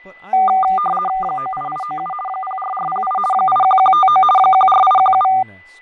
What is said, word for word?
But I won't take another pill, I promise you. And with this remark, he retired sulkily to the back of the nest.